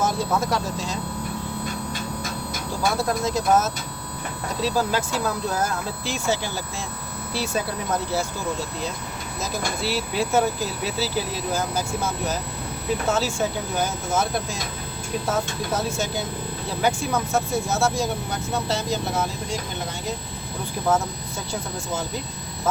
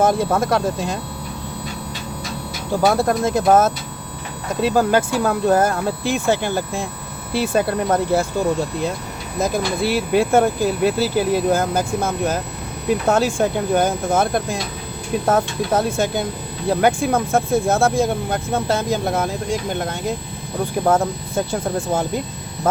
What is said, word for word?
बार ये बंद कर देते हैं। तो बंद करने के बाद तकरीबन मैक्सिमम जो है हमें तीस सेकंड लगते हैं। तीस सेकंड में हमारी गैस स्टोर हो जाती है। लेकिन मज़ीद बेहतर के बेहतरी के लिए जो है मैक्सिमम जो है पैंतालीस सेकंड जो है इंतज़ार करते हैं। पैंतालीस सेकंड या मैक्सिमम, सबसे ज़्यादा भी अगर मैक्सिमम टाइम भी हम लगा लें तो एक मिनट लगाएंगे और उसके बाद हम सेक्शन सर्विस वाल्व भी